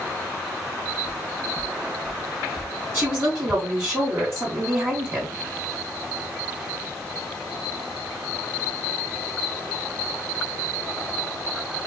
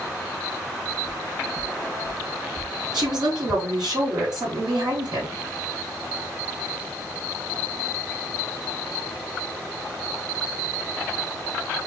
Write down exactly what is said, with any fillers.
She was looking over his shoulder at something behind him.